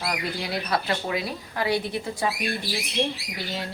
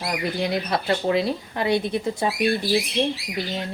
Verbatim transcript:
বিরিয়ানির ভাতটা করে নিই। আর এইদিকে তো চাপিয়েই দিয়েছে বিরিয়ানি।